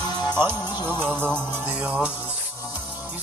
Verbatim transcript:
ayrılalım diyorsun.